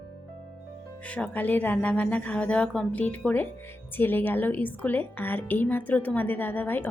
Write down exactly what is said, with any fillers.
সকালে রান্নাবান্না খাওয়া দাওয়া কমপ্লিট করে ছেলে গেল স্কুলে, আর এইমাত্র তোমাদের দাদাভাই